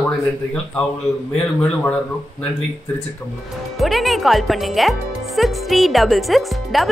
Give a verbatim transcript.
நன்றிகள். அவங்களுக்கு மேலும் மேலும் வளரணும். நன்றி. திருச்சிற்றம்பலம். உடனே கால் பண்ணுங்க சிக்ஸ் த்ரீ சிக்ஸ் சிக்ஸ்